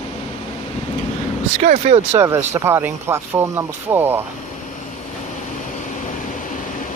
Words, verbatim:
Schofield service departing platform number four.